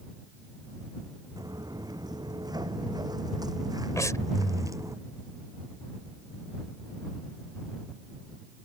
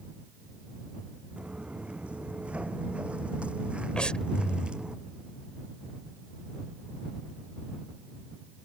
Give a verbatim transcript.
(no speech)